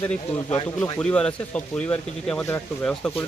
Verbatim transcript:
যতগুলো পরিবার আছে সব পরিবারকে যদি আমাদের একটা ব্যবস্থা করে